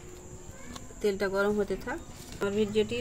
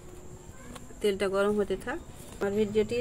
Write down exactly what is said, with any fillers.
তেলটা গরম হতে থাক। আমার ভিডিওটি